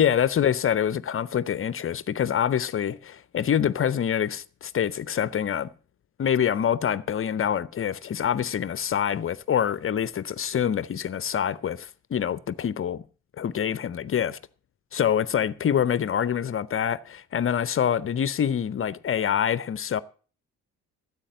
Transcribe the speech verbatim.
Yeah, that's what they said. It was a conflict of interest because obviously, if you have the President of the United States accepting a maybe a multi-billion dollar gift, he's obviously going to side with, or at least it's assumed that he's going to side with, you know, the people who gave him the gift. So it's like people are making arguments about that. And then I saw, did you see he like A I'd himself